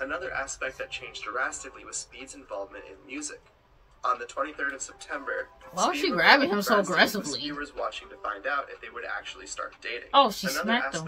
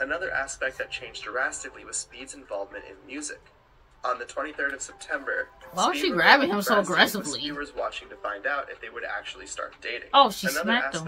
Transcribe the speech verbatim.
Another aspect that changed drastically was Speed's involvement in music. On the twenty-third of September, why was she grabbing him so aggressively? Viewers watching to find out if they would actually start dating. Oh, she Another smacked him.